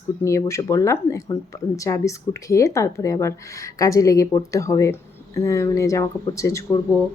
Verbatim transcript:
Biscuit নিয়ে বসে পড়লাম। এখন চা বিস্কুট খেয়ে তারপরে আবার কাজে লেগে পড়তে হবে, মানে জামা কাপড় চেঞ্জ করব,